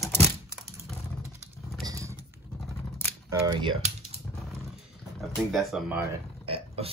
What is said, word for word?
Uh, yeah. I think that's a mine.